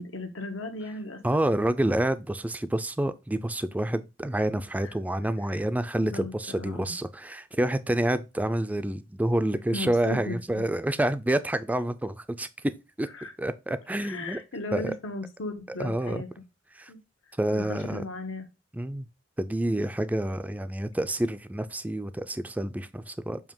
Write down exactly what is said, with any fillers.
للدرجة دي يعني بيأثر؟ اه الراجل قاعد باصص لي بصة، دي بصة واحد عانى في حياته معاناة معينة خلت بالظبط البصة دي اه. بصة. في واحد تاني قاعد عامل زي الدهور اللي كان شوية حاجة مبسوط. مش عارف بيضحك، ده عمال انت متخيلش كيف. اللي ف... هو لسه مبسوط اه بحياته. ف معاش أي معاناة. مم. فدي حاجة يعني، تأثير نفسي وتأثير سلبي في نفس الوقت.